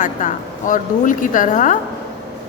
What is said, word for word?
आता और धूल की तरह